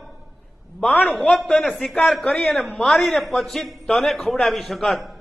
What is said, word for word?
બાણ હોત તો એને શિકાર કરી અને મારીને પછી તને ખવડાવી શકત.